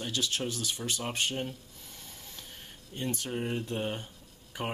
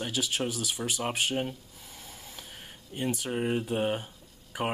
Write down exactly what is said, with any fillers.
I just chose this first option. Insert the